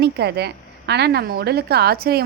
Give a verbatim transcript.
நினைக்காத. ஆனால் நம்ம உடலுக்கு ஆச்சரியம்